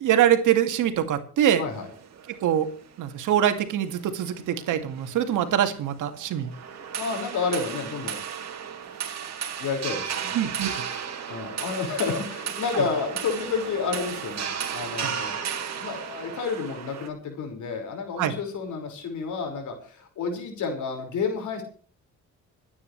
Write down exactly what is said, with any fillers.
やられてる趣味とかって、はいはい。結構なんすか、将来的にずっと続けていきたいと思います？それとも新しくまた趣味ああ、なんかあればね、どんどんやりたいですね。ふんふん。うん、あの、なんはい。か時々あれですよね、あの、ま、体力もなくなってくんで、あ、なんか面白はい。そうなな趣味は、なんかおじいちゃんがあのゲームはい